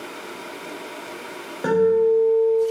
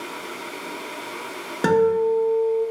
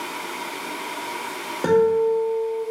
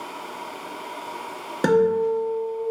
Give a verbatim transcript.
(no speech)